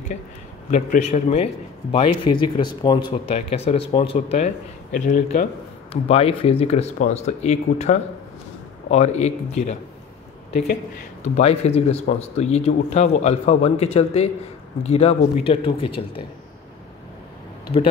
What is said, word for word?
ठीक है। Blood pressure में बाईफेजिक रिस्पॉन्स होता है। कैसा रिस्पॉन्स होता है एड्रेनलिन का? Biphasic response. तो एक उठा और एक गिरा, ठीक है, तो बाईफेजिक रिस्पॉन्स। तो ये जो उठा वो अल्फ़ा वन के चलते, गिरा वो बीटा टू के चलते हैं। तो बेटा